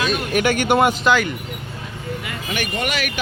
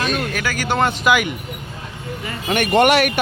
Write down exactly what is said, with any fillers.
এটা কি তোমার স্টাইল? মানে গলায়